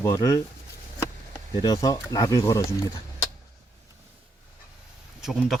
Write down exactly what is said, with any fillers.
버를 내려서 락을 걸어줍니다. 조금 더